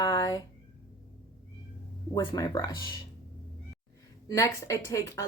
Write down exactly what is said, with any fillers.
with my brush. Next, I take a